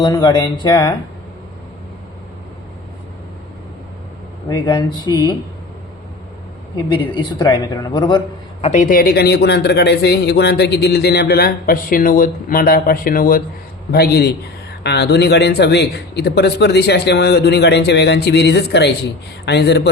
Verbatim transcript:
दोन गाड्यांच्या वेगांची ही बेरीज, हे सूत्र आहे मित्रांनो, बरोबर. आता इथे या ठिकाणी एकूण अंतर काढायचं आहे. एकूण अंतर किती दिले त्याने आपल्याला, पाचशे नव्वद मांडा पाचशे नव्वद भागिले दोन्ही गाड्यांचा वेग. इथं परस्पर दिशा असल्यामुळे दोन्ही गाड्यांच्या वेगांची बेरीजच करायची. आणि जर